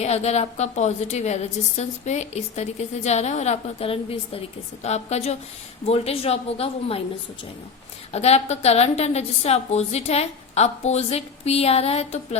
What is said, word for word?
अगर आपका पॉजिटिव है, रेजिस्टेंस पे इस तरीके से जा रहा है और आपका करंट भी इस तरीके से, तो आपका जो वोल्टेज ड्रॉप होगा वो माइनस हो जाएगा। अगर आपका करंट एंड रेजिस्टेंस अपोजिट है, अपोजिट पी आ रहा है तो प्लस